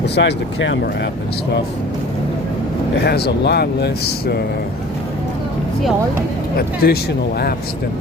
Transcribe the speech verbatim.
besides the camera app and stuff, it has a lot less uh, additional apps than